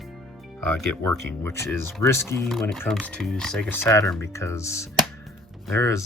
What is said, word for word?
uh, get working, which is risky when it comes to Sega Saturn because there is